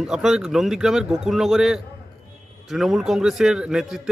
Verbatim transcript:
আপনাদের নন্দীগ্রামের গোকুলনগরে তৃণমূল কংগ্রেসের নেতৃত্বে